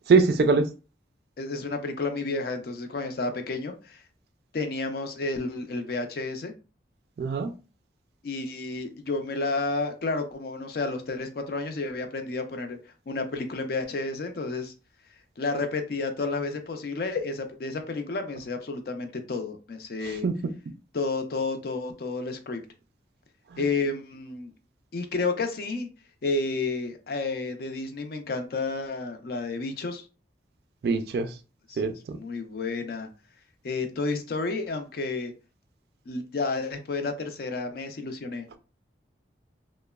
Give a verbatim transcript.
Sí, sí sé cuál es. Es, es una película muy vieja, entonces cuando yo estaba pequeño teníamos el, el V H S Ajá. y yo me la, claro, como no sé, a los tres cuatro años yo había aprendido a poner una película en V H S, entonces la repetía todas las veces posible. Esa, de esa película me sé absolutamente todo, me sé todo, todo, todo, todo el script. Em, y creo que así, eh, eh, de Disney me encanta la de Bichos, Bichos, es, es cierto. muy buena. Eh, Toy Story, aunque ya después de la tercera me desilusioné.